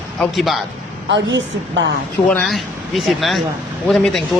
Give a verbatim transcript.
เอากี่บาทเอายี่สิบบาทชัวร์นะยี่สิบนะโอ้จะมีแต่งตัว